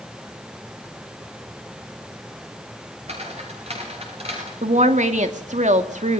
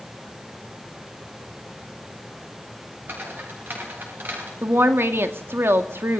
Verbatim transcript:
The warm radiance thrilled through